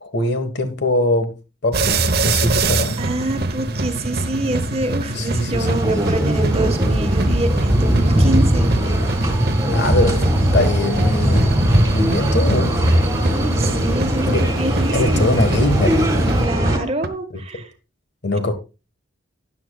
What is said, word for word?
Jugué un tiempo P U B G, no sé si te suena. Ah, Puchi, sí, sí, ese, uf, Sí, ese sí, yo lo ese jugué por allá en el juego. dos mil diez, en dos mil quince. Ah, pero está ahí muy, muy viejo. Sí, ese es súper Fuiste, fuiste viejísimo. una gamer. Claro. ¿Viste? Y nunca.